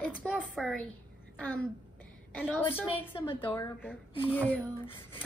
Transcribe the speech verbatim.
It's more furry. Um, and also... Which makes him adorable. Yeah.